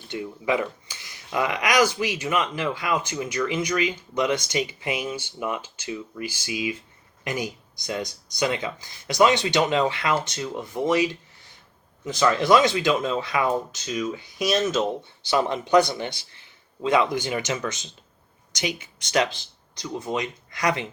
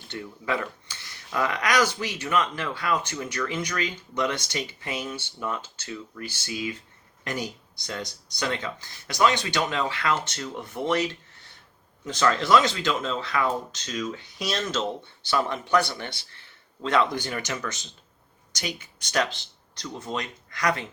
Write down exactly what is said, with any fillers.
do better. Uh, as we do not know how to endure injury, let us take pains not to receive any, says Seneca. As long as we don't know how to avoid, sorry, as long as we don't know how to handle some unpleasantness without losing our tempers, take steps to avoid having